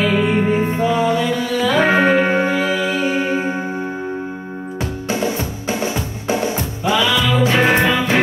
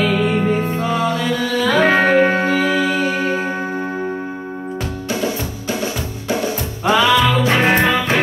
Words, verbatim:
Baby, fall in love with me.